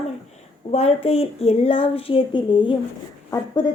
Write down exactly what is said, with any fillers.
வாழ்க்கையில் எல்லா விஷயத்திலேயும் அற்புத